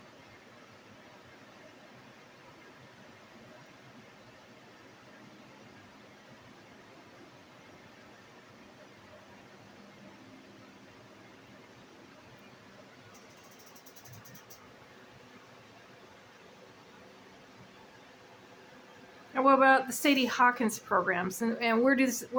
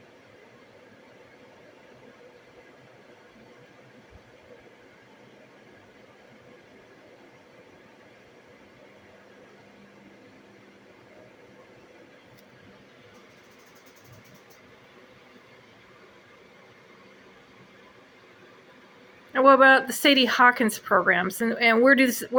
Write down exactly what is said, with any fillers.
What about the Sadie Hawkins programs, and, and where does